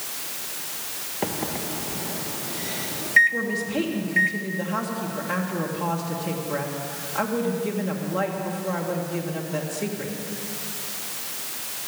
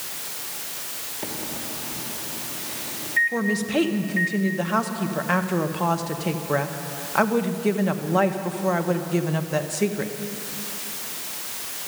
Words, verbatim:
For Miss Peyton, continued the housekeeper after a pause to take breath, I would have given up life before I would have given up that secret.